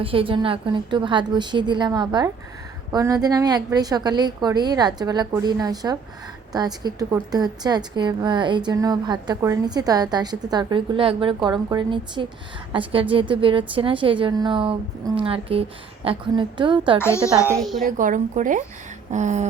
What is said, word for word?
সেই জন্য এখন একটু ভাত বসিয়ে দিলাম। আবার অন্যদিন আমি একবারই সকালেই করি, রাত্রেবেলা করি না সব, তো আজকে একটু করতে হচ্ছে। আজকে এই জন্য ভাতটা করে নিচ্ছি, তার সাথে তরকারিগুলো একবারে গরম করে নিচ্ছি। আজকে আর যেহেতু বেরোচ্ছে না সেই জন্য আর কি এখন একটু তরকারিটা তাড়াতাড়ি করে গরম করে